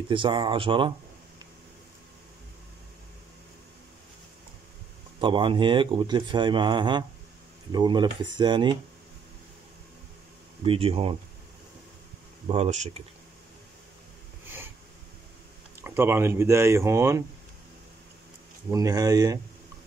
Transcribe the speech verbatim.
تسعة عشرة طبعا هيك، وبتلف هاي معاها اللي هو الملف الثاني بيجي هون بهذا الشكل. طبعا البداية هون والنهاية